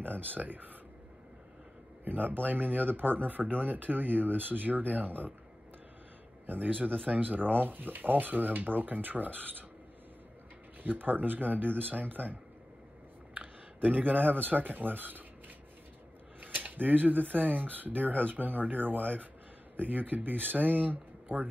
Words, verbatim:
unsafe. You're not blaming the other partner for doing it to you. This is your download. And these are the things that are all also have broken trust. Your partner's going to do the same thing. Then you're going to have a second list. These are the things, dear husband or dear wife, that you could be saying